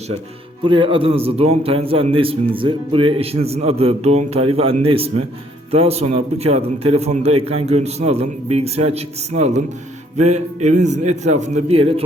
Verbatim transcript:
arkadaşlar. Buraya adınızı, doğum tarihinizi, anne isminizi, buraya eşinizin adı, doğum tarihi ve anne ismi. Daha sonra bu kağıdın telefonda ekran görüntüsünü alın, bilgisayar çıktısını alın ve evinizin etrafında bir yere